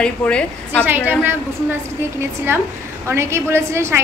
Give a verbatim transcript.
শাড়ি পরে। শাড়িটা আমরা বসুন্ধরা সিটি থেকে কিনেছিলাম। অনেকেই বলেছিলেন